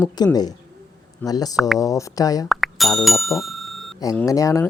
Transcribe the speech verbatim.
മുക്കുന്നേ നല്ല സോഫ്റ്റായ കള്ളപ്പം എങ്ങനെയാണ്